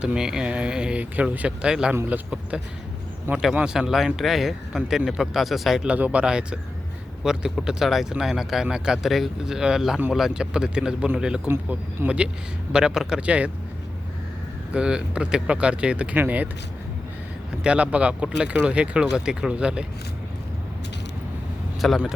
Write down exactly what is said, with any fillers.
तुम्ही खेळू शकताय, लहान मुलंच फक्त. मोठ्या माणसांना एंट्री आहे, पण त्यांनी फक्त असं साईडलाच उभं राहायचं, वरती कुठं चढायचं नाही ना काय ना. का तर लहान मुलांच्या पद्धतीनंच बनवलेलं कुंफू म्हणजे बऱ्या प्रकारचे आहेत, प्रत्येक प्रकारचे इथं खेळणे आहेत. त्याला बघा कुठलं खेळू, हे खेळू का ते खेळू झाले. चला मित्र.